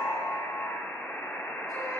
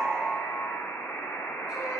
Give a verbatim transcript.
(no speech)